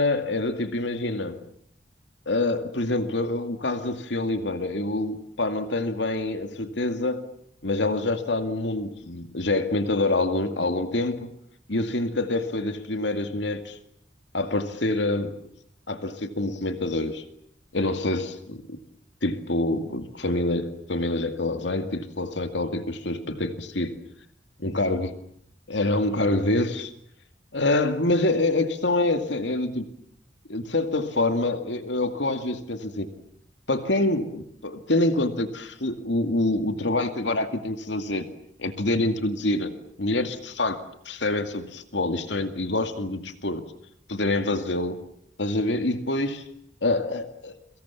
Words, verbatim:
é do tipo, imagina, ah, por exemplo, o caso da Sofia Oliveira, eu pá, não tenho bem a certeza, mas ela já está no mundo, já é comentadora há algum, há algum tempo, e eu sinto que até foi das primeiras mulheres a aparecer, a, a aparecer como comentadoras. Eu não sei se, tipo, que família, que família é que ela vem, que tipo de relação é que ela tem com as pessoas para ter conseguido um cargo, era um cargo desses. Ah, mas a, a- a questão é essa, é do tipo, de certa forma, é, é o que eu às vezes penso assim, para quem, tendo em conta que se- o, o, o trabalho que agora aqui tem que se fazer é poder introduzir mulheres que de facto percebem sobre futebol e, estão, em- e gostam do desporto, poderem fazê-lo, estás a ver? E depois. ah,